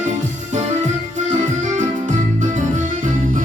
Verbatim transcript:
(no speech)